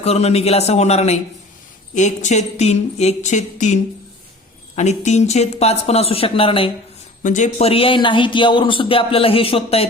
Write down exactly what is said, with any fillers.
करून निघेल असं होणार नाही. एक छेद तीन एक छेद तीन आणि तीन छेद पाच पण असू शकणार नाही. म्हणजे पर्याय नाहीत यावरून सुद्धा आपल्याला हे शोधता येतं.